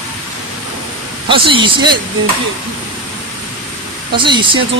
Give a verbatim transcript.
它是以先，它是以先中。